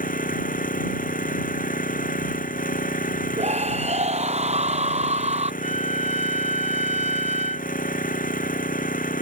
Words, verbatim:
(no speech)